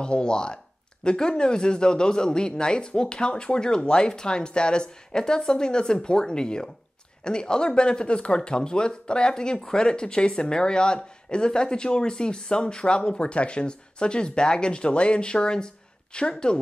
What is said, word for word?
a whole lot. The good news is though, those elite nights will count towards your lifetime status if that's something that's important to you. And the other benefit this card comes with, that I have to give credit to Chase and Marriott, is the fact that you will receive some travel protections such as baggage delay insurance, trip delay